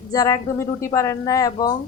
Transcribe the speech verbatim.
যারা একদমই রুটি পারেন না এবং